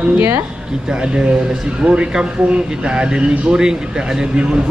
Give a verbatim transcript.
Ya. Kita ada nasi goreng kampung, kita ada mi goreng, kita ada bihun